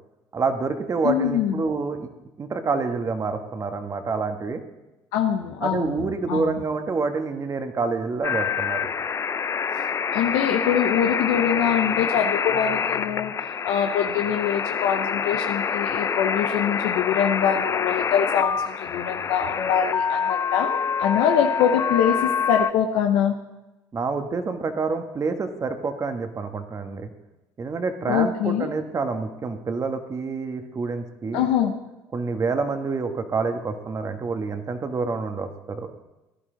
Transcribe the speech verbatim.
అలా దొరికితే వాటిల్ని ఇప్పుడు హ్మ్. ఇంటర్ కాలేజీలుగా మారుస్తున్నారనమాట అలాంటివి. అవును. అదే అవును. ఊరికి అవును. దూరంగా ఉంటే వాటిల్ని ఇంజినీరింగ్ కాలేజీల్లో పెడుతున్నారు. అంటే ఇప్పుడు ఊరికి దూరంగా ఉంటే చదువుకోవడానికేమో ఆహ్, పొద్దున్నే లేచి కాన్సంట్రేషన్‌కి ఈ పొల్యూషన్ నుంచి దూరంగాను, వెహికల్ సౌండ్స్ నుంచి దూరంగా ఉండాలి అన్నట్టా? అనా? లేకపోతే ప్లేసెస్ సరిపోకనా? నా ఉద్దేశం ప్రకారం ప్లేసెస్ సరిపోక అని జెప్పి అనుకుంటున్నానండి. ఎందుకంటే ఓకే. ట్రాన్స్‌పోర్ట్ అనేది చాలా ముఖ్యం. పిల్లలకి, స్టూడెంట్స్‌కి ఆహా! కొన్ని వేల మంది ఒక కాలేజీకొస్తున్నారంటే వాళ్ళు ఎంతెంత దూరం నుండి వస్తారు.